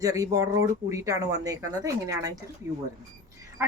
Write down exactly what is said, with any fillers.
Jerry ബോർഡറോട് കൂടിയിട്ടാണ് വന്നേക്കുന്നത്. എങ്ങനെയാണ് അതിൻ്റെ വ്യൂ വരുന്നത്.